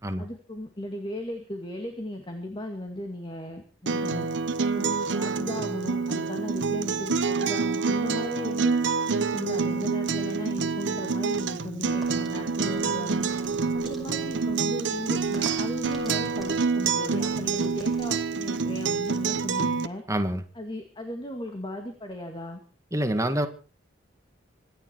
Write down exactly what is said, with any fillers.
ஆமா. அதுக்கும் இல்லாட்டி வேலைக்கு வேலைக்கு நீங்க கண்டிப்பா அது வந்து நீங்க நீங்க பார்த்து தான் ஆகணும். அதுக்கான ரிப்ளை மெசேஜ் போட்டு தான் ஆகணும். அந்த மாதிரி வந்து இருக்கும்ல. அது எந்த நேரத்துல வேணா இருக்குன்ற மாரி நீங்க சொன்னீங்க. இப்ப நம்ம நேரத்துல வருவாங்க. அந்த மாதிரி இப்ப வந்து இருந்துச்சுன்னா, அது வந்து நம்மளால தவிர்க்க முடியாது. அப்ப நீங்க இந்த டேட்டா ஆப்டிமைசேஷன் அப்படின்லாம் சொன்னீங்கல்ல. ஆமாங்க. அது அது வந்து உங்களுக்கு பாதிப்படையாதா? இல்லைங்க. நான் தான்